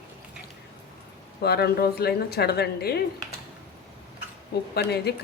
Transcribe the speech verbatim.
వారం రోజులైనా చెడదండి. ఉప్పు అనేది